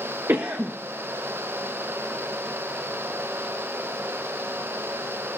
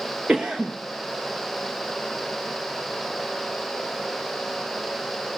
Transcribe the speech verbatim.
(no speech)